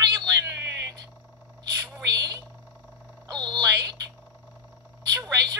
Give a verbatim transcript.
island, tree, lake, treasure.